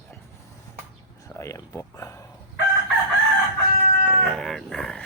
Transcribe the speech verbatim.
So ayan po. Ayan.